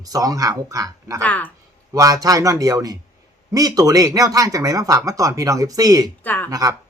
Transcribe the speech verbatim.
สองห้าหกห้านะครับว่าชายนอนเดียวนี่มีตัวเลขแนวทางจากไหนมาฝากมาตอนพี่น้อง เอฟ ซี นะครับ